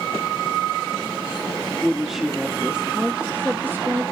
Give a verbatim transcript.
Wouldn't you love this house? Said the scribe.